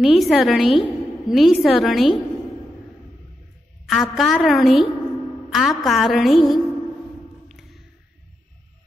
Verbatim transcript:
निसरणी निसरणी, आकारणी आकारणी,